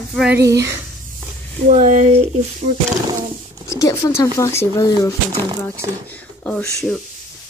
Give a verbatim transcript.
Ready. What? You forgot that. Get Funtime Foxy. Really, Funtime Foxy. Oh shoot.